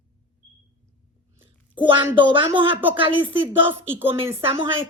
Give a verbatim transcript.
Cuando vamos a Apocalipsis dos y comenzamos a